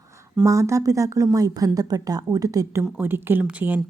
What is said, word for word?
മാതാപിതാക്കളുമായി ബന്ധപ്പെട്ട ഒരു തെറ്റും ഒരിക്കലും ചെയ്യാൻ